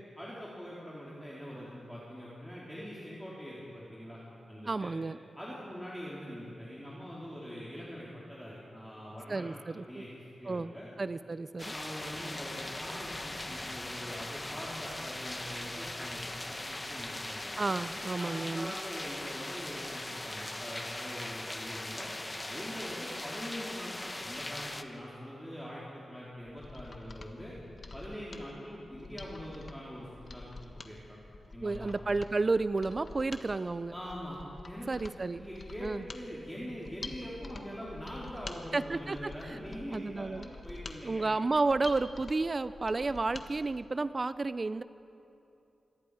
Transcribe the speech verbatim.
அடுத்த புகைப்படம் எடுத்தா என்ன வருதுன்னு பார்த்தீங்க அப்படின்னா, டெல்லி செங்கோட்டை இருக்கு பார்த்தீங்களா? அந்த இது. ஆமாங்க. அதுக்கு முன்னாடி வந்து நின்னுட்டேன். எங்க அம்மா வந்து ஒரு இளங்கலை பட்டதாரி. ஆ சரி, வடநாட்டுல சரி, பிஏ சரி. ஹிஸ்டரி ஓ! அவங்க. சரி, சரி, சரி. நான் வந்து அவங்களோட ஜாதகம் பார்க்கும்போது, அதை பார்த்து அது என்னோட எதிர்கால திட்டம் வச்சேன். ஆ, ஆமாங்க, ஆமா. அதுக்காக எனக்கு வந்து குடுத்துருக்காங்க. க கலைகள் கல்லூரியில. அவங்க வந்து பதினைந்து நாட்கள் அந்த காலத்தில் நான் சொன்னது ஆயிரத்தி தொள்ளாயிரத்தி எண்பத்தி ஆறுகள்ல வந்து பதினைந்து நாட்கள் இந்தியா முழுவதற்கான ஒரு சுற்றுலா கூட்டிட்டு போயிருக்காங்க. எங்க போய் அம்மா. அந்த பள் கல்லூரி மூலமா போயிருக்கிறாங்க அவங்க. ஆமா. எனக்கு சரி, சரி. இங்க அ. கேட்டுட்டு என்ன என்னைய எப்போ அங்கெல்லாம் நான் கூட அவ்வளோ தூரம் போனதில்ல. நீயும் அதுதான், எதுக்காக அதுதான். அங்க போயிட்டு வந்தீங்க உங்க அப்படின்னு. அம்மாவோட ஒரு புதிய பழைய வாழ்க்கைய நீங்க இப்ப தான் பார்க்குறீங்க. இந்த